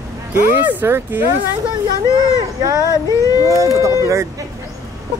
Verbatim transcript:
Kiss, sir, kiss. Yani, yani. Ba't ako blurred?